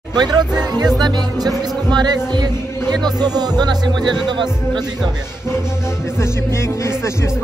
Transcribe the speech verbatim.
Moi drodzy, jest z nami ksiądz biskup Marek i jedno słowo do naszej młodzieży, do was, drodzy widzowie. Jesteście piękni, jesteście wspaniali.